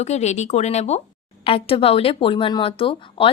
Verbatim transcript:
Okay ready করে নেব। একটা বাউলে পরিমাণ মতো